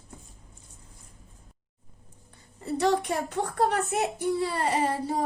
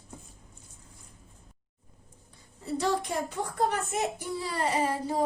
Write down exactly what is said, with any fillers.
Donc, pour commencer, il, euh, nos